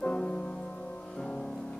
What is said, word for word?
(no speech)